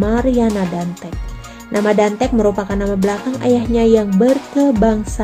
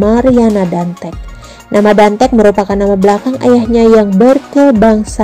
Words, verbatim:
Mariana Dantek. Nama Dantek merupakan nama belakang ayahnya yang berkebangsaan